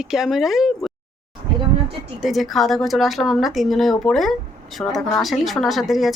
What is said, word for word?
ক্যামেরায় এটা মনে হচ্ছে টিকতে যে খাওয়া দাওয়া চলে আসলাম আমরা তিনজনের ওপরে। সোনা তখন আসেনি, সোনা আসার দেরি আছে।